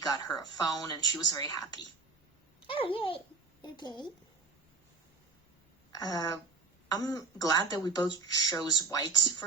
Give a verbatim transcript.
got her a phone, and she was very happy. Oh, yay. Okay. Uh, I'm glad that we both chose white for